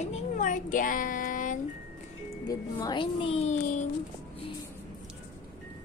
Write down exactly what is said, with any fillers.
Good morning, Morgan. Good morning.